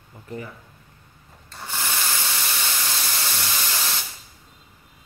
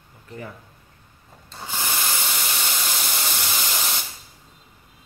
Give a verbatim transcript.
Oke. Siap.